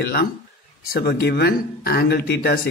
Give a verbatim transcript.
So given angle theta is